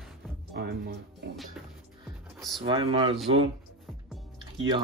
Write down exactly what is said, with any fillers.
Einmal und zweimal so. Hier